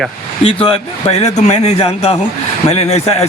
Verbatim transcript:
ये तो पहले तो मैं नहीं जानता हूँ, मैंने ऐसा